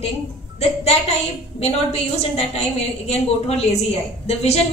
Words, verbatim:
that that eye may not be used, and that eye may again go to a lazy eye. The vision